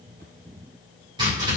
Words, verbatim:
(no speech)